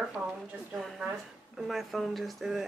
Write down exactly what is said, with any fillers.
Her phone just doing that. My phone just did it.